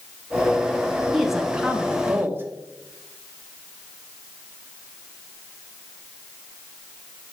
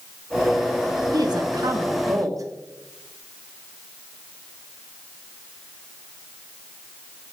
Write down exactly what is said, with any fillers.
He is uncommonly bold.